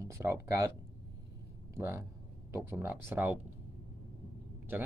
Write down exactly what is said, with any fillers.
srop card và tục sầm đạp srop